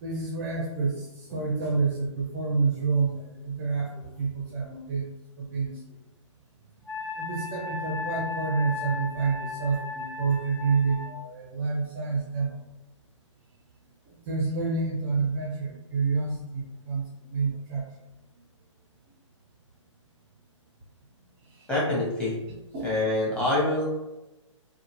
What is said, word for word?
Places where experts, storytellers, and performers roam and interact with people simultaneously. spontaneously. You could step into a quiet corner and suddenly find yourself in a poetry reading or a live science demo. It turns learning into an adventure and curiosity becomes the main attraction. Definitely. And I will